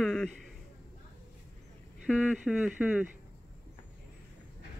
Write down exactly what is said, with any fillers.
Hmm. Hmm, hmm, hmm.